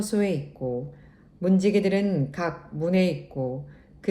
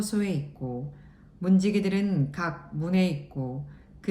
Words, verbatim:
소에 있고 문지기들은 각 문에 있고